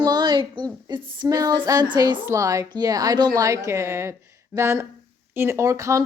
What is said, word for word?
Like it smells and tastes like. Yeah, I don't like it. When in our country